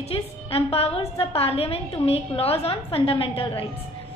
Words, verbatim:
which is empowers the parliament to make laws on fundamental rights.